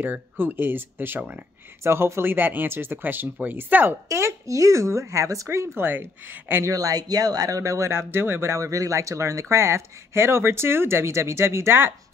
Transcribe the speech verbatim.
who is the showrunner. So hopefully that answers the question for you. So if you have a screenplay and you're like, yo, I don't know what I'm doing, but I would really like to learn the craft, head over to w w w dot